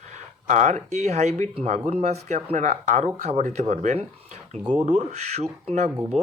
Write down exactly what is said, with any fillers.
আর এই হাইব্রিড মাগুর মাছকে আপনারা আরও খাবার দিতে পারবেন গরুর শুকনা গোবর